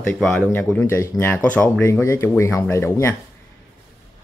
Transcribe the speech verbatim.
tuyệt vời luôn nha cô chú anh chị. Nhà có sổ hồng riêng, có giấy chủ quyền hồng đầy đủ nha.